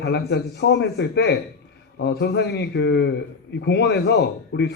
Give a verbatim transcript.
달랑자지 처음 했을 때 어, 전사님이 그 이 공원에서 우리